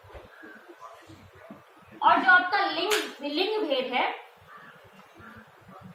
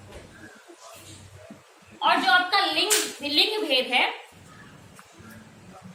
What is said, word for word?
और जो आपका लिंग लिंग भेद है